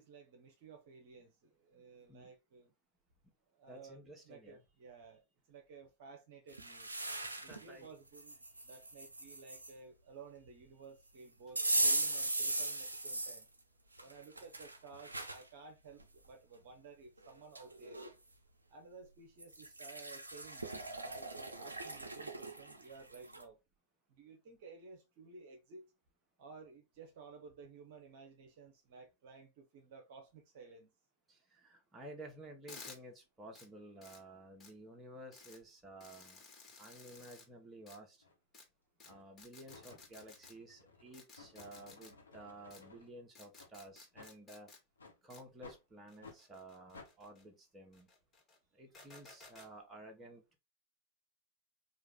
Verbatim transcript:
It's like the mystery of aliens. Uh, Hmm. like, uh, That's uh, it's interesting, like a yeah. yeah, it's like a fascinated me. Is it possible that might be like uh, alone in the universe feel both thrilling and terrifying at the same time? When I look at the stars, I can't help but wonder if someone out there, another species, is sta- staring back, like uh, asking the same question we are right now. Do you think aliens truly exist, or it's just all about the human imaginations, like trying to fill the cosmic silence? I definitely think it's possible. Uh, the universe is uh, unimaginably vast. Uh, billions of galaxies, each uh, with uh, billions of stars, and uh, countless planets uh, orbits them. It feels uh, arrogant